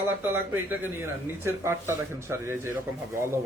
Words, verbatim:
কালারটা লাগবে এটাকে নিয়ে নেন। নিচের পাটটা দেখেন শাড়ির এই যে এরকম হবে অল ওভার।